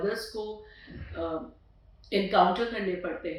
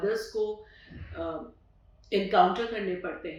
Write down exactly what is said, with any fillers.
को इनकाउंटर करने पड़ते हैं।